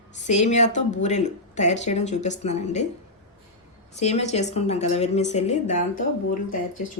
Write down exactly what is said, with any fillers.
సేమియాతో బూరెలు తయారు చేయడం చూపిస్తున్నానండి. సేమియా చేసుకుంటాం కదా వెర్మిసెల్లి, దాంతో బూరెలు తయారు చేసి